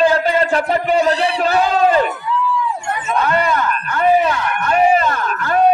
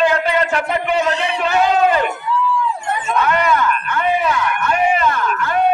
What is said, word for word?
గట్టిగా చప్పట్లు